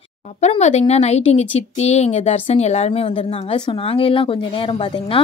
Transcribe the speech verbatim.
அப்புறம் பார்த்தீங்கன்னா நைட் எங்கள் சித்தி எங்கள் தர்சன் எல்லாருமே வந்திருந்தாங்க. ஸோ நாங்கள் எல்லாம் கொஞ்சம் நேரம் பார்த்தீங்கன்னா